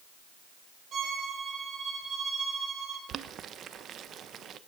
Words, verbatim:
(no speech)